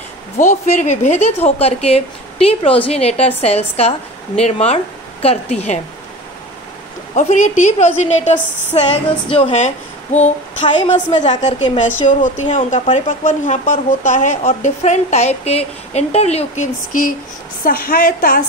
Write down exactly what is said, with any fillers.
वो फिर विभेदित होकर के टी प्रोजेनेटर सेल्स का निर्माण करती हैं। और फिर ये टी प्रोजेनेटर सेल्स जो हैं वो थाइमस में जाकर के मैच्योर होती हैं, उनका परिपक्वन यहाँ पर होता है और डिफरेंट टाइप के इंटरल्यूकिन्स की सहायता